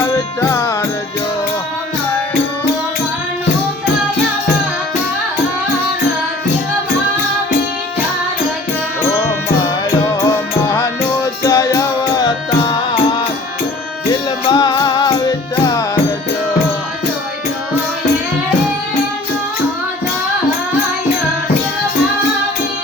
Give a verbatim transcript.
વિચારજો